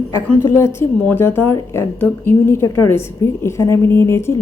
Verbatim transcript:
এখন চলে যাচ্ছি মজাদার একদম ইউনিক একটা রেসিপি। এখানে আমি নিয়ে নিয়েছি